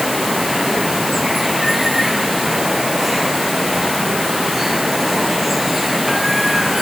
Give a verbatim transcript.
(no speech)